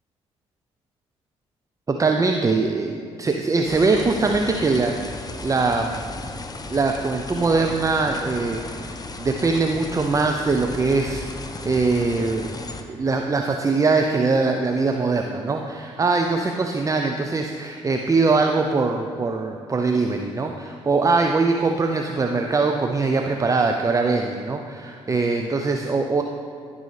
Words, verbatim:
Totalmente. Se, se- se ve justamente que la, la, la juventud moderna eh, depende mucho más de lo que es eh, la- las facilidades que le da la, la vida moderna, ¿no? Ay, no sé cocinar, entonces eh, pido algo por, por, por delivery, ¿no? O, ay, voy y compro en el supermercado comida ya preparada que ahora venden, ¿no? Eh, entonces, o,